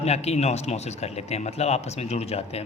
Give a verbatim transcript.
में आके इन ऑस्मोसिस कर लेते हैं, मतलब आपस में जुड़ जाते हैं।